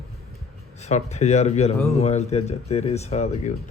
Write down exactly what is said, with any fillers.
ਸੱਠ ਹਜ਼ਾਰ ਰੁਪਇਆ ਮੋਬਾਈਲ ਤੇ ਅੱਜ ਤੇਰੇ ਸਾਥ ਕੇ